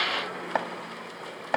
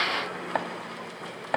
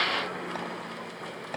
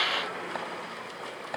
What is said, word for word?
(no speech)